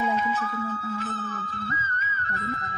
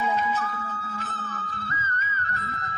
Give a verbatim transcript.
lagi saya cuma ambil lagi cuma